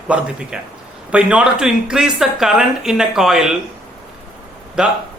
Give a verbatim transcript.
വർദ്ധിപ്പിക്കാൻ. അപ്പൊ in order to increase the current in A coil, the